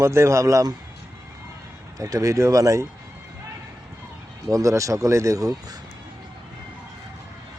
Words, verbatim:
মধ্যে ভাবলাম একটা ভিডিও বানাই, বন্ধুরা সকলেই দেখুক।